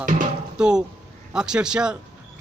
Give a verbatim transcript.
तो अक्षरशः